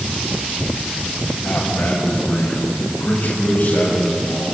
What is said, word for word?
half man for you, rich blue satin.